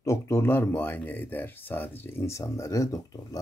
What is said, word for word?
Doktorlar muayene eder sadece insanları, doktorlar